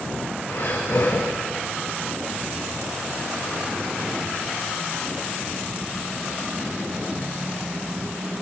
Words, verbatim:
(no speech)